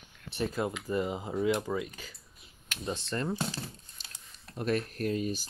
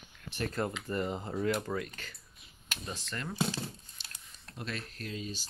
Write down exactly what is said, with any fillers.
take off the rear brake. The same. Okay, here is